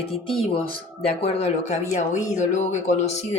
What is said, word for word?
repetitivos, de acuerdo a lo que había oído, luego que conocí